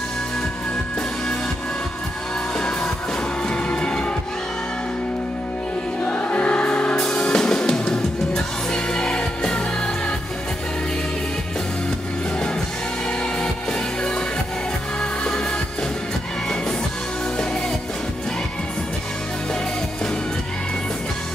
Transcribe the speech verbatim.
(no speech)